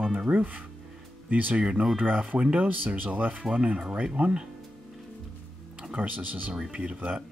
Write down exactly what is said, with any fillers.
on the roof. These are your no draft windows. There's a left one and a right one. Of course, this is a repeat of that.